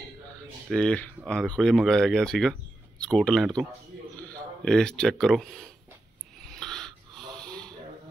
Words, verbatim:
तो आ देखो ये मंगाया गया सीगा स्कॉटलैंड तो, ये चेक करो